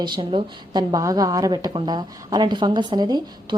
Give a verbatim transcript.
లో దాన్ని బాగా ఆరబెట్టకుండా అలాంటి ఫంగస్ అనేది